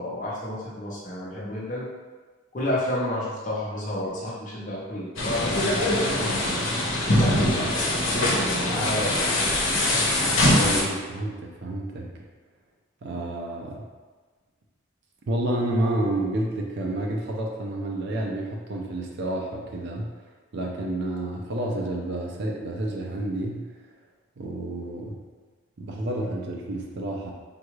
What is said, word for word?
أو أحسن مضحك مصري يعني باحبه جدًا، كل أفلامه أنا شُفتها وحافظها وأنصحك بشدة بكل كل أفلامه أيوه فهمتك، فهمتك. آآ والله أنا ما قُلت لِك ما قد حضرت لمّا العيال يحطون في الاستراحة وكذا، لكن آه، خلاص أجل بس باسجله عندي وباحضر لها أجل في الاستراحة.